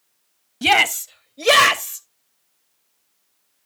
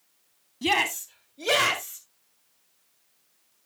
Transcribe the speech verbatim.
Yes! Yes!